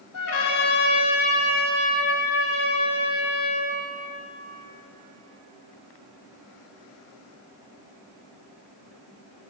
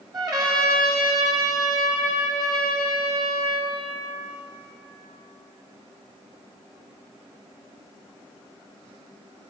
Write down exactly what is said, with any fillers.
(no speech)